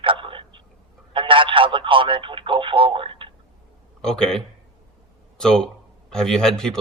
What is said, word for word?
government. And that's how the comment would go forward. Okay. So have you had people